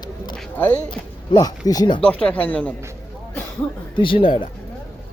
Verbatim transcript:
এই না তিসি না দশ টাকা খাইলেন আপনি তিসি না এটা